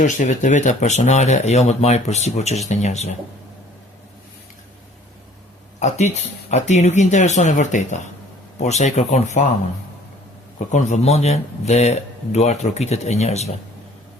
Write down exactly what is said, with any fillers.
është vetë veta personale e jo më të marrë për sikur çështjet e njerëzve. Atit, ati nuk i intereson e vërteta, por sa i kërkon famën, kërkon vëmendjen dhe duar trokitet e njerëzve.